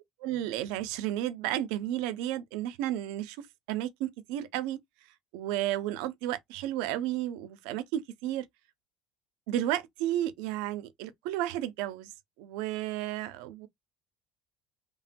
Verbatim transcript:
ال العشرينات بقى الجميلة ديّة، إن إحنا نشوف أماكن كتير أوي و ونقضّي وقت حلو أوي وفي أماكن كتير. دلوقتي يعني ال كل واحد اتجوّز و و